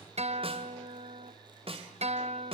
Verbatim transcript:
(no speech)